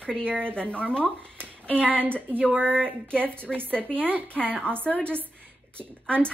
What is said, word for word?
prettier than normal. And your gift recipient can also just keep, untie